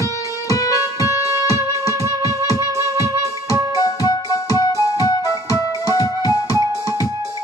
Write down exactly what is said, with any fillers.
(no speech)